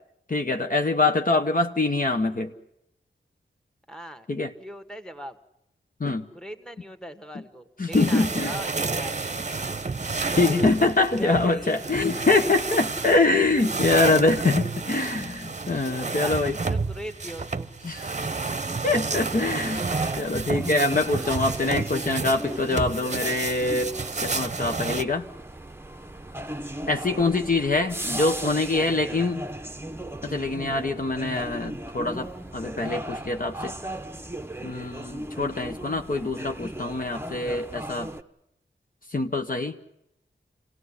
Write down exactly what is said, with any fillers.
ठीक है, तो ऐसी बात है तो आपके पास तीन ही आम है फिर। हाँ, ठीक है। ये होता है जवाब। हम्म। पूरा इतना नहीं होता है सवाल को, लेकिन हाँ, क्या बच्चा है यार। अरे चलो भाई, चलो ठीक है। मैं पूछता हूँ आपसे नेक्स्ट क्वेश्चन का, आप इसको जवाब दो मेरे अच्छा पहली का। ऐसी कौन सी चीज़ है जो सोने की है लेकिन, अच्छा लेकिन यार ये तो मैंने थोड़ा सा अभी पहले ही पूछ लिया था आपसे, छोड़ते हैं इसको ना, कोई दूसरा पूछता हूँ मैं आपसे ऐसा सिंपल सा ही।